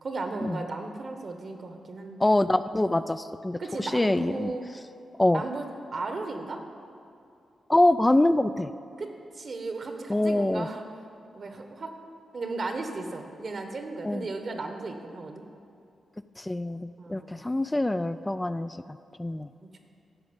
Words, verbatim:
거기 아마 뭔가 남프랑스 어디인 것 같긴 어, 한데. 남부 맞았어. 근데 그치, 도시의 이름, 남부, 어, 남부 아룰인가? 어, 맞는 것 같아. 그치. 갑자기, 갑자기 뭔가, 어, 왜 확, 확, 근데 뭔가 아닐 수도 있어. 얘 난 찍은 거야. 근데 어, 여기가 남부에 있긴 하거든. 그치. 우리 어, 이렇게 상식을 넓혀가는 시간 좋네.